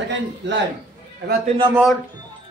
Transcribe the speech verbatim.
Second line. এবার তিন নম্বর